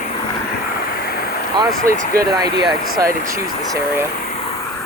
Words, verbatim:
Honestly, it's a good idea I decided to choose this area.